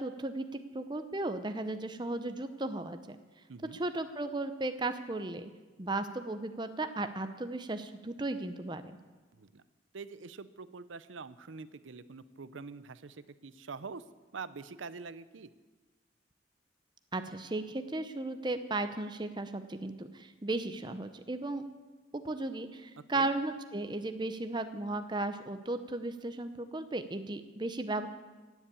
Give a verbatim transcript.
তথ্যভিত্তিক প্রকল্পেও দেখা যায় যে সহজে যুক্ত হওয়া যায়। হুম, তো হুম। ছোট প্রকল্পে কাজ করলে বাস্তব অভিজ্ঞতা আর আত্মবিশ্বাস দুটোই কিন্তু বাড়ে। বুঝলাম। তো এই যে এসব প্রকল্পে আসলে অংশ নিতে গেলে কোনো প্রোগ্রামিং ভাষা শেখা কি সহজ বা বেশি কাজে লাগে কি? আচ্ছা, সেই ক্ষেত্রে শুরুতে পাইথন শেখা সবচেয়ে কিন্তু বেশি সহজ এবং উপযোগী। ওকে। কারণ হচ্ছে এই যে বেশিরভাগ মহাকাশ ও তথ্য বিশ্লেষণ প্রকল্পে এটি বেশি ব্যবহার